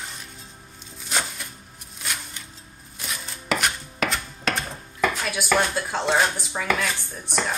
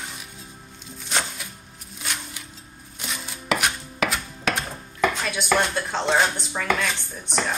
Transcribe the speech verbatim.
I just love the color of the spring mix. It's got